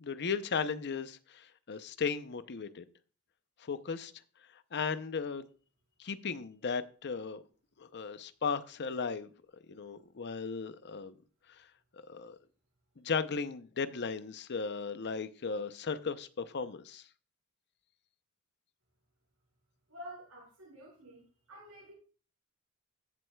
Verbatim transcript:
The real challenge is uh, staying motivated, focused, and uh, keeping that uh, uh, sparks alive, uh, you know, while um, uh, juggling deadlines uh, like uh, circus performers. Well, absolutely. And maybe